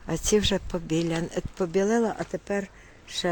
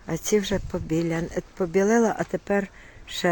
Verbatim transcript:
А ці вже побіля... побілила, а тепер